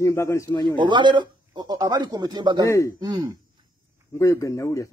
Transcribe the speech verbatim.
Timbagano simanyi. Olwalero abali ku mitimbagano. Mm. Ngoyo genda uli